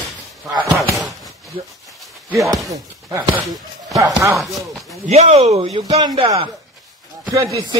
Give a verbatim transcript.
Yo, Uganda twenty-six.